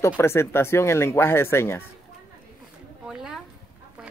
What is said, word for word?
Presentación en lenguaje de señas. Hola,